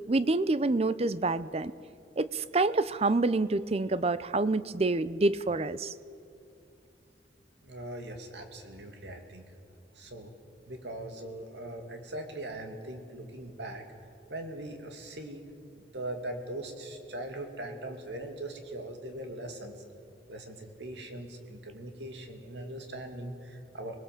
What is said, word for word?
we didn't even notice back then. It's kind of humbling to think about how much they did for us. Uh, yes, absolutely. I think so because uh, uh, exactly I am think looking back when we uh, see the that those ch- childhood tantrums weren't just chaos; they were lessons, lessons in patience, in communication, in understanding our